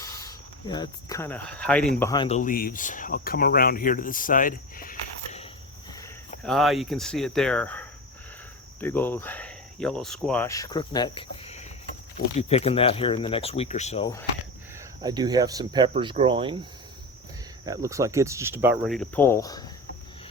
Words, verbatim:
Yeah, it's kind of hiding behind the leaves. I'll come around here to this side. Ah, you can see it there. Big old yellow squash, crookneck. We'll be picking that here in the next week or so. I do have some peppers growing. That looks like it's just about ready to pull.